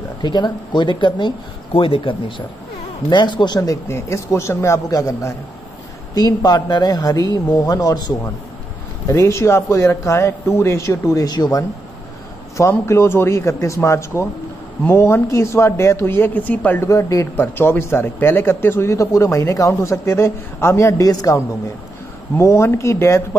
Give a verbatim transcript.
ठीक है ना, कोई दिक्कत नहीं, कोई दिक्कत नहीं सर। नेक्स्ट क्वेश्चन देखते हैं। इस क्वेश्चन में आपको क्या करना है, तीन पार्टनर हैं हरि, मोहन और सोहन। रेशियो आपको दे रखा है two ratio two ratio one. Firm close हो रही है इकतीस मार्च को। मोहन की इस बार डेथ हुई है किसी पर्टिकुलर डेट पर, चौबीस तारीख। पहले इकतीस हुई थी तो पूरे महीने काउंट हो सकते थे, अब यहाँ डेज काउंट होंगे। मोहन की डेथ पर